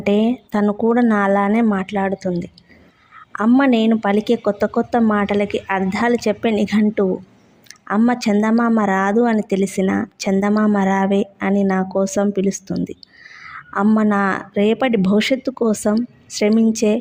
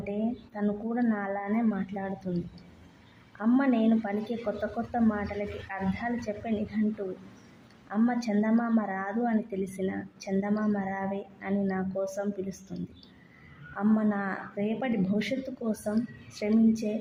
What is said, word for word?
అంటే తను కూడా నాలానే మాట్లాడుతుంది. అమ్మ నేను పలికే కొత్త కొత్త మాటలకి అర్థాలు చెప్పే నిఘంటువు. అమ్మ చందమామ రాదు అని తెలిసినా చందమామ రావే అని నా కోసం పిలుస్తుంది. అమ్మ నా రేపటి భవిష్యత్తు కోసం శ్రమించే